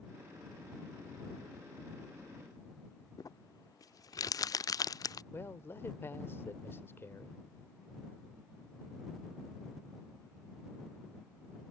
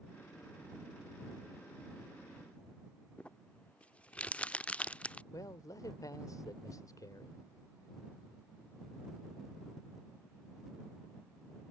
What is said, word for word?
Well, let it pass, said Missus Carey.